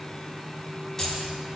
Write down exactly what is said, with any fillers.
(no speech)